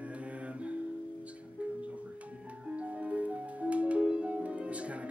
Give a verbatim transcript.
And this kind of comes over here. This kind of